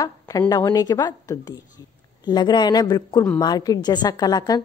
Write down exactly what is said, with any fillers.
ठंडा होने के बाद तो देखिए लग रहा है ना बिल्कुल मार्केट जैसा कलाकंद।